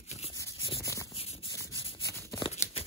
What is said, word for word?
(no speech)